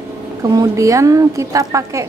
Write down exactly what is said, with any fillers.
Kemudian kita pakai